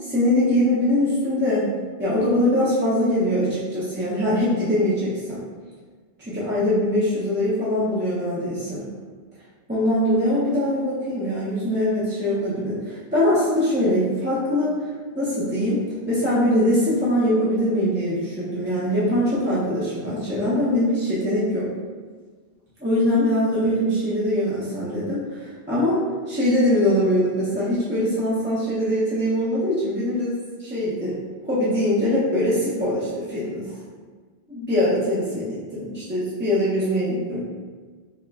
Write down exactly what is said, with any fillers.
Senin de geleneğinin üstünde. Ya o da bana biraz fazla geliyor açıkçası yani her hep gidemeyeceksem. Çünkü ayda bin beş yüz lirayı falan buluyor neredeyse. Ondan dolayı ama bir daha bir bakayım ya. Yüzme evet şey olabilir. Ben aslında şöyle farklı nasıl diyeyim. Mesela böyle resim falan yapabilir miyim diye düşündüm. Yani yapan çok arkadaşım var çevremde. Benim hiç yetenek yok. O yüzden biraz da öyle bir şeylere yönelsem dedim. Ama şeyde de emin olamıyordum mesela. Hiç böyle sanatsal şeylere yeteneğim olmadığı için benim de şeydi. Hobi deyince hep böyle spor işte fitness. Bir ara tenise gittim. İşte bir ara yüzmeye gittim.